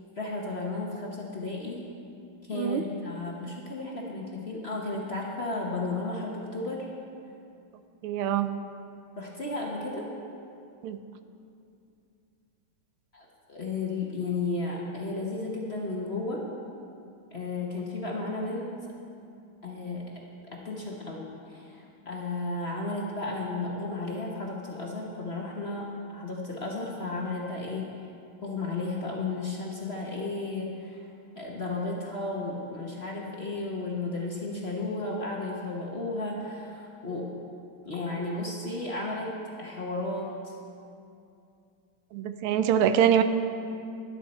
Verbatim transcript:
رحلة طيران في خمسة ابتدائي. كانت امم آه، مش فاكرة الرحلة كانت لفين. اه كانت عارفة بانوراما حرب أكتوبر؟ يا رحتيها قبل كده؟ ال- يعني هي لذيذة جدا من جوه. آه، كان في بقى معانا بنت اتنشن قوي. آه، عملت بقى اغمى عليها في حديقة الازهر. كنا رحنا حديقة الازهر، فعملت بقى ايه، اغمى عليها بقى، وان الشمس بقى ايه ضربتها ومش عارف ايه، والمدرسين شالوها وقعدوا يفوقوها. ويعني بصي عملت حوارات. بس يعني انت متأكدة اني